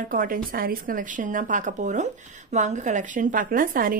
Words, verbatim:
Cotton saris collection தான் பார்க்க போறோம். வாங்க கலெக்ஷன் பார்க்கலாம். சாரி